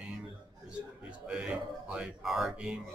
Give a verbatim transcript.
game. We play power game.